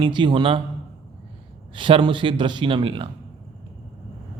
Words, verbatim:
नीति होना, शर्म से दृष्टि न मिलना।